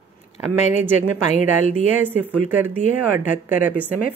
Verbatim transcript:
अब मैंने जग में पानी डाल दिया है, इसे फुल कर दिया है और ढक कर अब इसे मैं